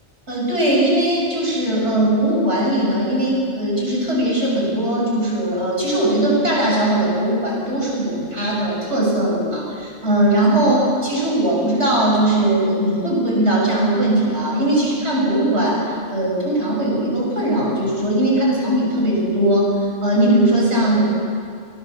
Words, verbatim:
呃，对，因为就是，呃，博物馆里呢，因为，呃，就是特别是很多就是呃，其实我觉得大大小小的博物馆都是有它的特色的嘛。呃，然后其实我不知道就是你你会不会遇到这样的问题啊，因为其实看博物馆，呃，通常会有一个困扰，就是说因为它的藏品特别地多，呃，你比如说像